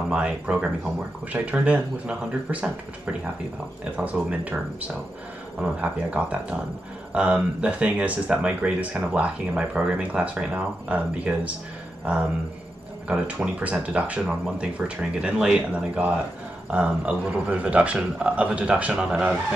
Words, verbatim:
on my programming homework, which I turned in with an one hundred percent, which I'm pretty happy about. It's also a midterm, so I'm happy I got that done. Um, the thing is, is that my grade is kind of lacking in my programming class right now um, because um, I got a twenty percent deduction on one thing for turning it in late, and then I got um, a little bit of a deduction of a deduction on another thing.